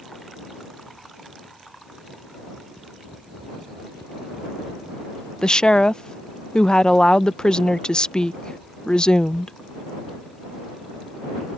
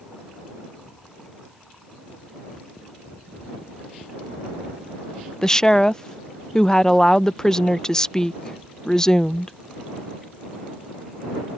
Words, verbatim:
The sheriff, who had allowed the prisoner to speak, resumed.